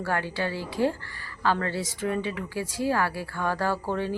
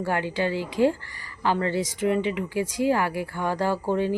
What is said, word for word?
গাড়িটা রেখে আমরা রেস্টুরেন্টে ঢুকেছি। আগে খাওয়া দাওয়া করে